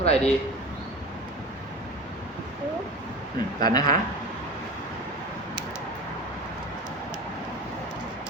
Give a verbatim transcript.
เท่าไหร่ดีอืมตัดนะคะ